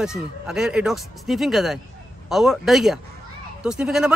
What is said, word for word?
अगर एक dog sniffing कर रहा है और वो डर गया तो स्निफिंग करना